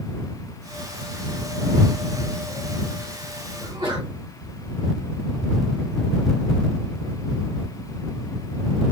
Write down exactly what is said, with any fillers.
(no speech)